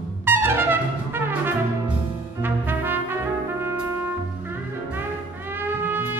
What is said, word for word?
(no speech)